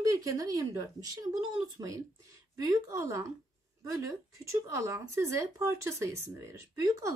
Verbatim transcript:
bir kenar yirmi dörtmüş. Şimdi bunu unutmayın. Büyük alan bölü küçük alan size parça sayısını verir. Büyük alan